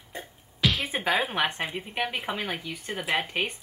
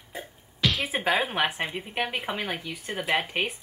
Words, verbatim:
It tasted better than last time. Do you think I'm becoming like used to the bad taste?